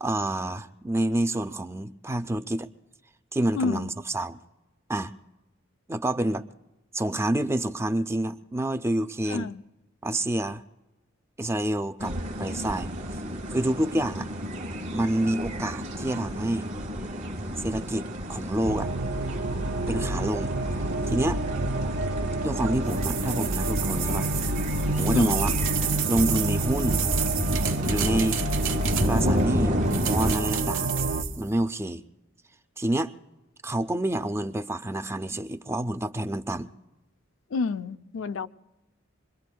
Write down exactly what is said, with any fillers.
เอ่อในในส่วนของภาคธุรกิจอะที่มันอืมกำลังซบเซาอ่ะแล้วก็เป็นแบบสงครามที่เป็นสงครามจริงๆอ่ะไม่ว่าจะยูเครนค่ะรัสเซียอิสราเอลกับปาเลสไตน์คือทุกๆอย่างอ่ะมันมีโอกาสที่จะทำให้เศรษฐกิจของโลกอ่ะเป็นขาลงทีเนี้ยด้วยความที่ผมอะถ้าผมนักลงทุนใช่ป่ะผมก็จะมองว่าลงทุนในหุ้นหรือในตราสารหนี้บอนด์อะไรต่างๆมันไม่โอเคทีเนี้ยเขาก็ไม่อยากเอาเงินไปฝากธนาคารเฉยๆเพราะว่าผลตอบแทนมันต่ำอืมเงินดอก